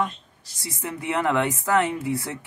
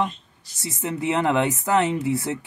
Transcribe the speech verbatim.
System D Analyze Time dice